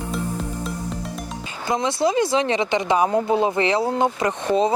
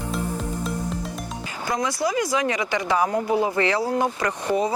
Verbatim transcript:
В промисловій зоні Роттердаму було виявлено приховану